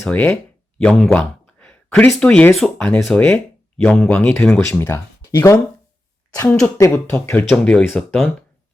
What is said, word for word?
예수의 영광, 그리스도 예수 안에서의 영광이 되는 것입니다. 이건 창조 때부터 결정되어 있었던